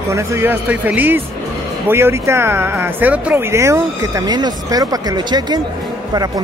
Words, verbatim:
Con eso yo ya estoy feliz. Voy ahorita a hacer otro video que también los espero para que lo chequen, para poner